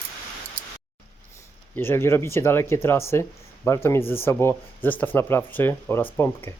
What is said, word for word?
Jeżeli robicie dalekie trasy, warto mieć ze sobą zestaw naprawczy oraz pompkę.